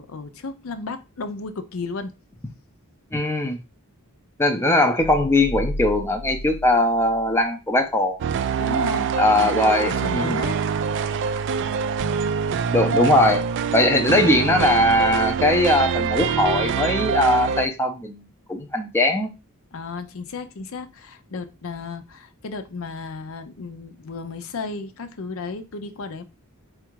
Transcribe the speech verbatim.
ở trước Lăng Bác đông vui cực kỳ luôn. Ừ. Nên nó là một cái công viên quảng trường ở ngay trước uh, lăng của Bác Hồ. Uh, rồi được, đúng rồi. Vậy thì đối diện nó là cái uh, phần Quốc hội mới uh, xây xong, nhìn cũng hoành tráng. À, chính xác chính xác. Đợt uh, cái đợt mà ừ, vừa mới xây các thứ đấy tôi đi qua đấy